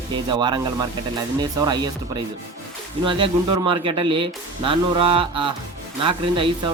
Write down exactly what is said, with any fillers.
K G Warangal ಮಾರ್ಕೆಟಲ್ಲಿ ಹದಿನೈದು ಸಾವಿರ ಹೈಯೆಸ್ಟ್ ಪ್ರೈಸು. ಇನ್ನು ಅದೇ ಗುಂಟೂರು ಮಾರ್ಕೆಟಲ್ಲಿ ನಾನ್ನೂರ ನಾಲ್ಕರಿಂದ ಐದು ಸಾವಿರ